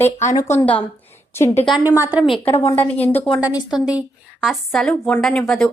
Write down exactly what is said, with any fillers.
ఉన్నట్టే అనుకుందాం. చింటుగాన్ని మాత్రం ఎక్కడ ఉండని ఎందుకు ఉండనిస్తుంది? అస్సలు ఉండనివ్వదు.